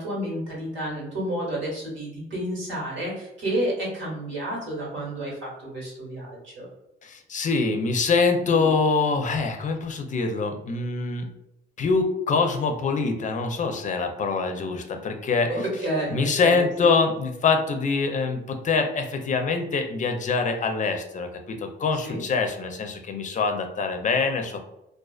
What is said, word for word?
tua mentalità, nel tuo modo adesso di di pensare che è cambiato da quando hai fatto questo viaggio? Sì, mi sento, eh, come posso dirlo, mhmm, più cosmopolita, non so se è la parola giusta, perché Okay, mi okay, sì. sento il fatto di, ehm, poter effettivamente viaggiare all'estero, capito, con Sì. successo, nel senso che mi so adattare bene, so